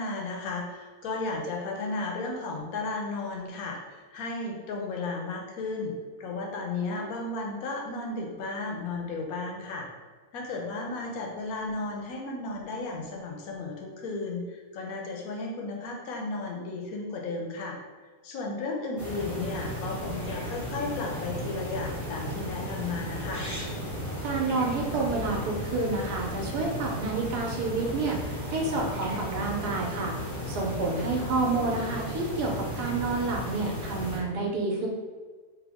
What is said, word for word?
นะคะก็อยากจะพัฒนาเรื่องของตารางนอนค่ะให้ตรงเวลามากขึ้นเพราะว่าตอนเนี้ยบางวันก็นอนดึกบ้างนอนเร็วบ้างค่ะถ้าเกิดว่ามาจัดเวลานอนให้มันนอนได้อย่างสม่ำเสมอทุกคืนก็น่าจะช่วยให้คุณภาพการนอนดีขึ้นกว่าเดิมค่ะส่วนเรื่องอื่นๆเนี่ยก็คงจะค่อยๆปรับไปทีละอย่างตามที่แนะนำมานะคะ การนอนให้ตรงเวลาทุกคืนนะคะจะช่วยปรับนาฬิกาชีวิตเนี่ยให้สอดคล้องกับร่างกายค่ะส่งผลให้ฮอร์โมนนะคะที่เกี่ยวกับการนอนหลับเนี่ยทำงานได้ดีขึ้น